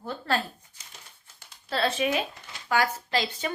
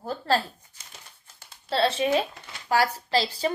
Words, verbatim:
होत नाही. तर असे हे पाच टाईप्सचे